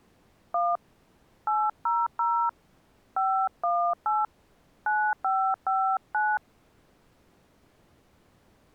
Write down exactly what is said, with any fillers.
(no speech)